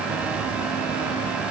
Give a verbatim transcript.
(no speech)